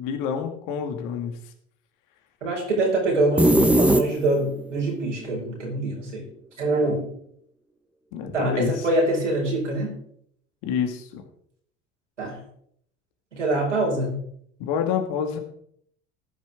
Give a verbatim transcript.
Vilão com os drones. Eu acho que deve estar pegando informações da, dos gibis que eu, que eu não li, não sei. É, tá, essa foi a terceira dica, né? Isso. Tá. Quer dar uma pausa? Bora dar uma pausa.